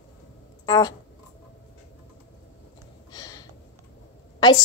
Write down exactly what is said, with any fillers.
Ah. I